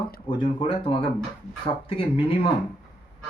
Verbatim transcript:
ওজন করে তোমাকে সব থেকে মিনিমাম